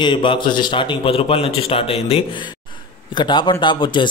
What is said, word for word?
ఈ బాక్స్ వచ్చి స్టార్టింగ్ పది రూపాయల నుంచి స్టార్ట్ అయింది. ఇక టాప్ అండ్ టాప్ వచ్చేసి